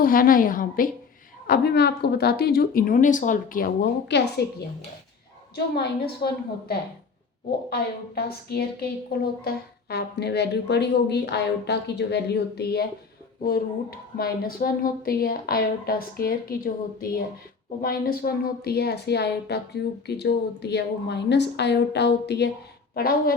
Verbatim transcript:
तो है ना यहाँ पे, अभी मैं आपको बताती हूँ जो इन्होंने सॉल्व किया हुआ वो कैसे किया हुआ है। जो माइनस वन होता है वो आयोटा स्क्वायर के इक्वल होता है। आपने वैल्यू पढ़ी होगी, आयोटा की जो वैल्यू होती है वो रूट माइनस वन होती है, आयोटा स्क्वायर की जो होती है वो माइनस वन होती है। ऐसे आयोटा क्यूब की जो होती है वो माइनस आयोटा होती है। पढ़ा हुआ